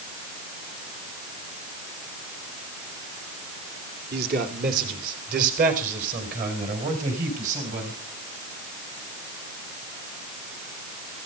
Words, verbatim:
He's got messages, dispatches of some kind that are worth a heap to somebody.